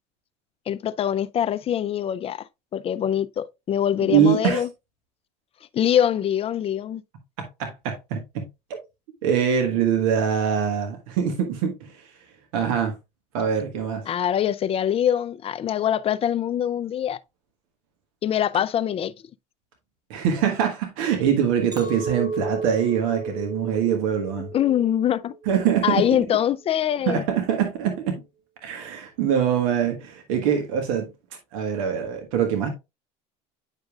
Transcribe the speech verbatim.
El protagonista de Resident Evil, ya, porque es bonito. Me volvería modelo. Leon, Leon, Leon. Verdad. Ajá, a ver, ¿qué más? Ahora yo sería Leon. Ay, me hago la plata del mundo en un día y me la paso a Mineki. ¿Y tú por qué tú piensas en plata ahí? Oh, que eres mujer y de pueblo. Ahí entonces. No, man. Es que, o sea, a ver, a ver, a ver. ¿Pero qué más?